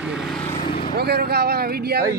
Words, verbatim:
રોગે રોગે આવવાના વિડીયો આવે